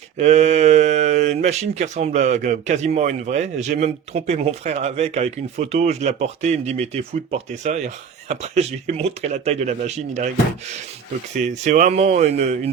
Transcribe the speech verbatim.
Euh, une machine qui ressemble à, quasiment à une vraie. J'ai même trompé mon frère avec, avec une photo, je l'ai portée, il me dit mais t'es fou de porter ça, et après je lui ai montré la taille de la machine, il a rigolé. Donc c'est c'est vraiment une, une